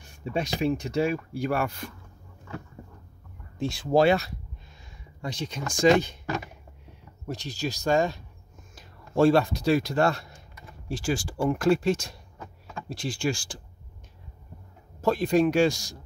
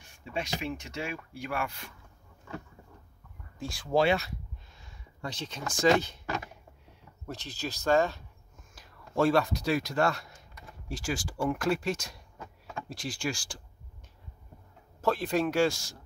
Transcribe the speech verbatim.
the best thing to do, you have this wire, as you can see, which is just there. All you have to do to that is just unclip it, which is just put your fingers